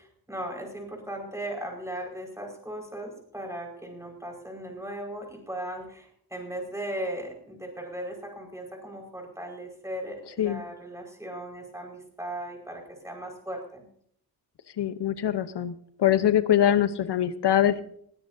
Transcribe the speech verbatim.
No, es importante hablar de esas cosas para que no pasen de nuevo y puedan, en vez de, de perder esa confianza, como fortalecer Sí, la relación, esa amistad y para que sea más fuerte. sí, mucha razón. Por eso hay que cuidar nuestras amistades